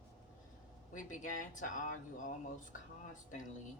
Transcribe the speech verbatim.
We began to argue almost constantly.